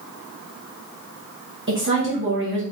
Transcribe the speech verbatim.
Excited warriors